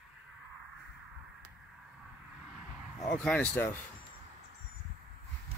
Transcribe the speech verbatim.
all kind of stuff.